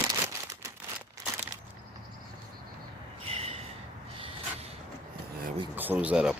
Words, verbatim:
Yeah, we can close that up